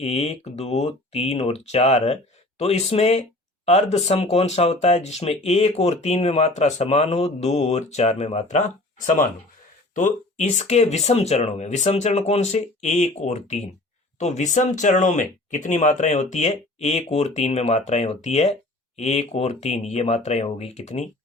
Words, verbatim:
एक, दो, तीन और चार। तो इसमें अर्ध सम कौन सा होता है? जिसमें एक और तीन में मात्रा समान हो, दो और चार में मात्रा समान हो। तो इसके विषम चरणों में, विषम चरण कौन से? एक और तीन। तो विषम चरणों में कितनी मात्राएं होती है? एक और तीन में मात्राएं होती है, एक और तीन, ये मात्राएं होगी कितनी?